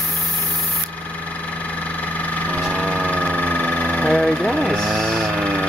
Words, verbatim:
Very nice.